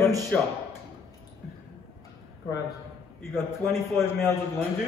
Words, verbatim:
One shot. Grand. You got twenty-five mils of lime juice.